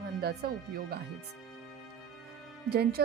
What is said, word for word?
गंधाचा उपयोग आहेच. ज्यांच्या